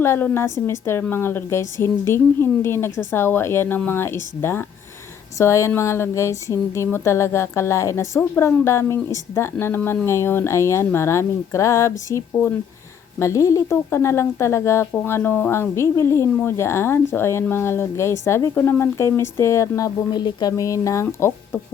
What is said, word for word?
Lalo na si Mister mga Lord guys, hindi hindi nagsasawa yan ng mga isda. So ayan mga Lord guys, hindi mo talaga akalain na sobrang daming isda na naman ngayon. Ayan, maraming crab, sipon. Malilito ka na lang talaga kung ano ang bibilhin mo dyan. So ayan mga Lord guys, sabi ko naman kay Mister na bumili kami ng octopus.